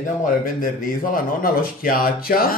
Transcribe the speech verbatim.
D'amore prende il riso, la nonna lo schiaccia.